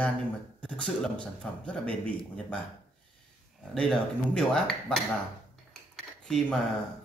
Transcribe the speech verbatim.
nhưng mà thực sự là một sản phẩm rất là bền bỉ của Nhật Bản. Đây là cái núm điều áp bạn vào, khi mà